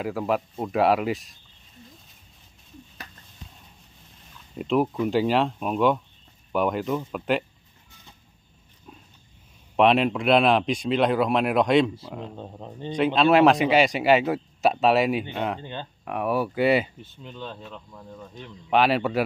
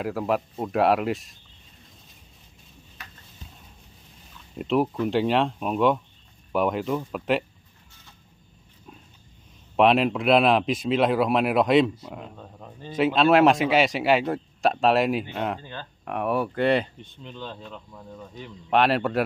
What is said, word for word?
Dari tempat udah Arlis. Itu guntingnya, monggo. Bawah itu petik. Panen perdana. Bismillahirrahmanirrahim. Bismillahirrahmanirrahim. Sing anu Mas, sing kae, sing kae iku tak taleni. Nah. Oke. Okay. Bismillahirrahmanirrahim. Panen perdana.